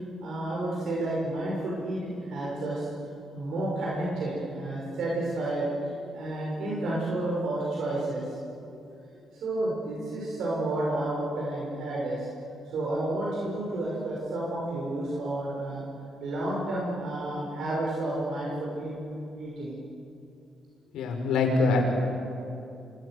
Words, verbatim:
Uh, I would say like mindful eating helps us more connected, uh, satisfied, and in control of our choices. So this is some what I would like add is. So I want you to express some of your views on uh, long-term um, habits of mindful eat- eating. Yeah, like uh,